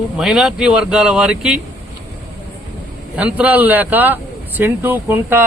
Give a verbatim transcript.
minority వర్గాల వారికి యంత్రాలు లేక సెంటు కుంట